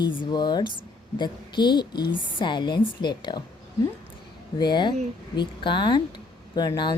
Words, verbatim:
these words, the K is silence letter, hmm? where we can't pronounce